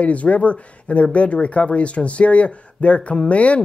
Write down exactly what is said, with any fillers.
River in their bid to recover eastern Syria. Their commander